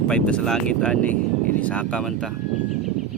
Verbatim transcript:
pipe ta sa langit ani, ginisaka man ta.